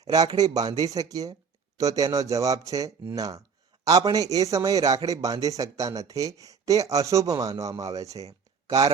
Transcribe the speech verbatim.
રાખડી બાંધી શકીએ? તો તેનો જવાબ છે ના. આપણે એ સમયે રાખડી બાંધી શકતા નથી. તે અશુભ માનવામાં આવે છે. કારણ